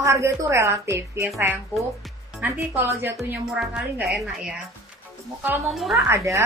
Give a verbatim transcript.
Harga itu relatif ya sayangku. Nanti kalau jatuhnya murah kali nggak enak ya. Kalau mau murah ada,